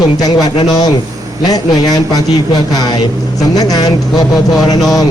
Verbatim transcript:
ส่งจังหวัดระนองและหน่วยงานภาคีเครือข่ายสำนักงานกปภระนอง